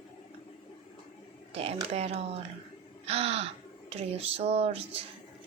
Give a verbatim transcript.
The Emperor. Ah, Three of Swords.